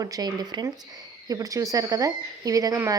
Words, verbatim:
చేయండి ఫ్రెండ్స్. ఇప్పుడు చూసారు కదా ఈ విధంగా